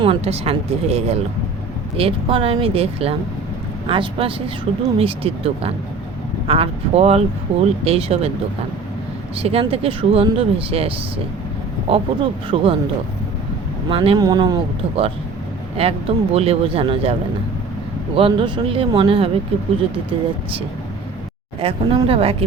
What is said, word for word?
মনটা শান্তি হয়ে গেল। এরপর আমি দেখলাম আশপাশে শুধু মিষ্টির দোকান আর ফল ফুল এইসবের দোকান। সেখান থেকে সুগন্ধ ভেসে আসছে, অপরূপ সুগন্ধ, মানে মনোমুগ্ধকর, একদম বলে বোঝানো যাবে না। গন্ধ শুনলে মনে হবে কি পুজো দিতে যাচ্ছে। এখন আমরা বাকি